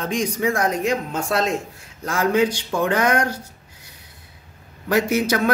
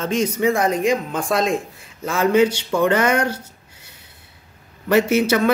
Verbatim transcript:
अभी इसमें डालेंगे मसाले, लाल मिर्च पाउडर भाई तीन चम्मच